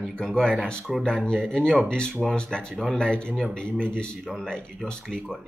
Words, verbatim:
You can go ahead and scroll down here. Any of these ones that you don't like, any of the images you don't like, you just click on it.